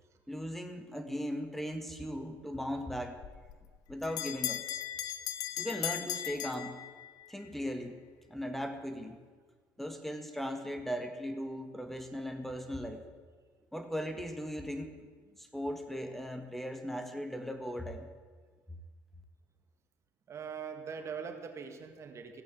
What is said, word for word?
Losing a game trains you to bounce back without giving up. You can learn to stay calm, think clearly, and adapt quickly. Those skills translate directly to professional and personal life. What qualities do you think sports play, uh, players naturally develop over time? Uh, they develop the patience and dedication.